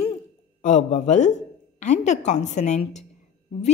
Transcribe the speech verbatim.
a vowel and a consonant. We